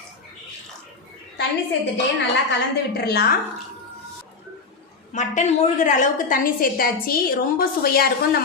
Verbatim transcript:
தண்ணி சேர்த்துட்டு நல்லா கலந்து விட்டுறலாம். மட்டன் மூழ்கிற அளவுக்கு தண்ணி சேர்த்தாச்சு. ரொம்ப சுவையாக இருக்கும். இந்த